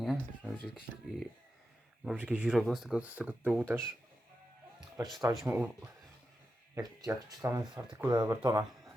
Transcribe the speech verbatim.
Nie? Może jakieś, może jakieś źródło z tego, z tego tyłu też. Tak czytaliśmy, u, jak, jak czytamy w artykule Evertona